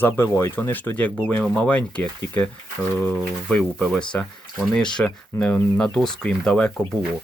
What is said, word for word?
забивають. Вони ж тоді, як були маленькі, як тільки е, вилупилися, вони ж на доску їм далеко було.